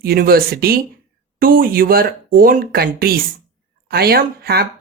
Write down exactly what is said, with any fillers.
university to your own countries. I am happy